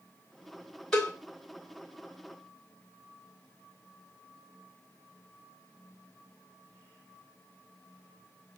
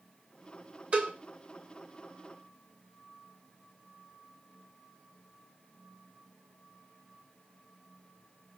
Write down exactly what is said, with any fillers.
(no speech)